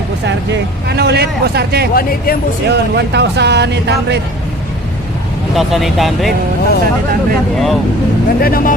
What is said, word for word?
Boss R J. Ano ulit, Boss R J? one eighty yan, boss. Yun, one thousand eight hundred. one thousand eight hundred? one thousand eight hundred. Wow. Ganda naman.